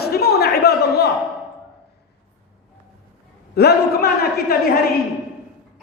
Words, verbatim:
Muslimun ibadallah. Lalu kemana kita di hari ini?